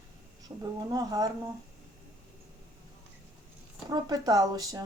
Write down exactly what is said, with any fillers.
щоб воно гарно пропиталося.